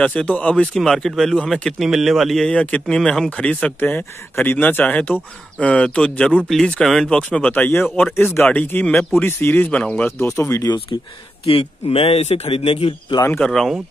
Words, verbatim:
से। तो अब इसकी मार्केट वैल्यू हमें कितनी मिलने वाली है या कितनी में हम खरीद सकते हैं, खरीदना चाहें तो तो जरूर प्लीज कमेंट बॉक्स में बताइए। और इस गाड़ी की मैं पूरी सीरीज बनाऊंगा दोस्तों वीडियोस की, कि मैं इसे खरीदने की प्लान कर रहा हूं।